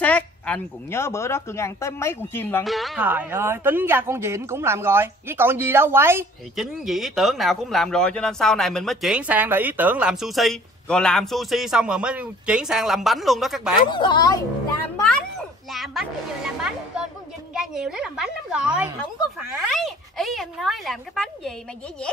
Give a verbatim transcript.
xét. Anh cũng nhớ bữa đó Cưng ăn tới mấy con chim lận. Trời ơi, tính ra con gì cũng làm rồi, với còn gì đâu quay. Thì chính vì ý tưởng nào cũng làm rồi cho nên sau này mình mới chuyển sang là ý tưởng làm sushi. Rồi làm sushi xong rồi mới chuyển sang làm bánh luôn đó các bạn. Đúng rồi, làm bánh. Làm bánh cái gì làm bánh, kênh con Vinh ra nhiều lấy làm bánh lắm rồi. Không có phải, ý em nói làm cái bánh gì mà dễ dễ